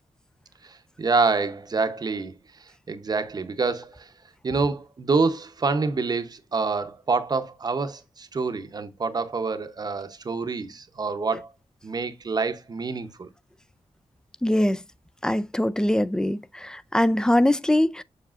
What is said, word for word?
Yeah, exactly. Exactly. Because, you know, those funny beliefs are part of our s- story and part of our uh, stories or what make life meaningful. Yes, I totally agreed. And honestly,